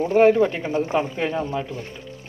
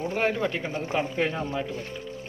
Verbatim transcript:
കൂടുതലായിട്ട് പറ്റിക്കേണ്ടത് തണുത്ത് കഴിഞ്ഞാൽ നന്നായിട്ട് പറ്റും.